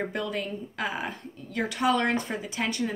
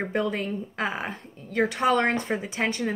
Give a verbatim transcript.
You're building uh, your tolerance for the tension